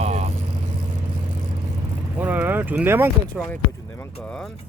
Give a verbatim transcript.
오늘 준내만건 출항했고 준내만건